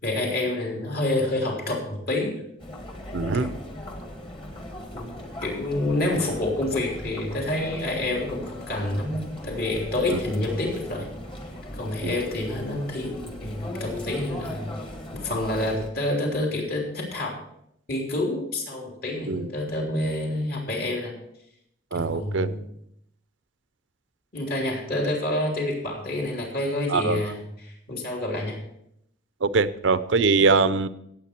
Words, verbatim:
Về ai eo thì nó hơi hơi học thuật một tí. Ừ. Kiểu nếu mà phục vụ công việc thì tôi thấy ai eo cũng không cần lắm, tại vì tôi ít thì giao tiếp được rồi. Còn ai eo thì nó nó thiên thuật tí, một phần là tớ tớ tớ kiểu tớ thích học nghiên cứu sâu một tí thì tớ tớ mới học ai eo này. À, ok. Ừ, thôi nha, tớ tớ có tí việc bận tí nên là có có gì À, hôm sau gặp lại nha. ok rồi có gì um,